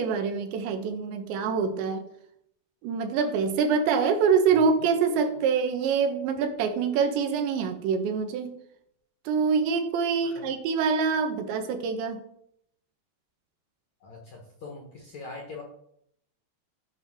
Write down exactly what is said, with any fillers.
के बारे में कि हैकिंग में क्या होता है? मतलब वैसे पता है पर उसे रोक कैसे सकते हैं? ये मतलब टेक्निकल चीज़ें नहीं आती अभी मुझे। तो ये कोई आईटी वाला बता सकेगा? अच्छा, तो तुम किसी आईटी